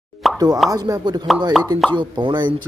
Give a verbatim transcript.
तो आज मैं आपको दिखाऊंगा एक इंची और पौना इंची